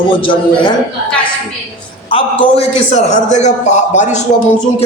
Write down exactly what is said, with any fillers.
वो जम्मू एंड कश्मीर। अब कहोगे कि सर हर जगह बारिश हुआ मानसून के